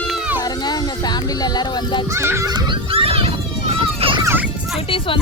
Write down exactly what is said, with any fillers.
பாருங்க எங்கள் ஃபேமிலியில் எல்லோரும் வந்தாச்சு. குட்டீஸ் வந்து